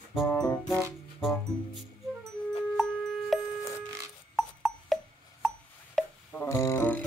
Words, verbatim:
(no speech)